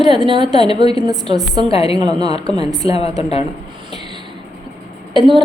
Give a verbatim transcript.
അവരതിനകത്ത് അനുഭവിക്കുന്ന സ്ട്രെസ്സും കാര്യങ്ങളൊന്നും ആർക്കും മനസ്സിലാവാത്തതുകൊണ്ടാണ് എന്ന്